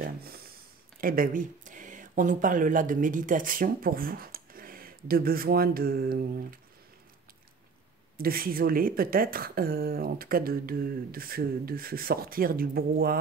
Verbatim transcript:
Eh ben oui, on nous parle là de méditation pour vous, de besoin de, de s'isoler peut-être, euh, en tout cas de, de, de, se, de se sortir du brouhaha.